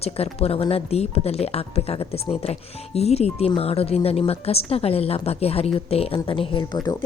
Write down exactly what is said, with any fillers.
ಕರ್ಪೂರವನ್ನು ದೀಪದಲ್ಲಿ ಹಾಕಬೇಕಾಗತ್ತೆ ಸ್ನೇಹಿತರೆ. ಈ ರೀತಿ ಮಾಡೋದ್ರಿಂದ ನಿಮ್ಮ ಕಷ್ಟಗಳೆಲ್ಲ ಬಗೆಹರಿಯುತ್ತೆ ಅಂತಲೇ ಹೇಳ್ಬೋದು.